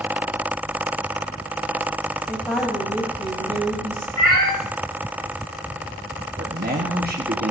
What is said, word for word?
I thought it would be, but now she began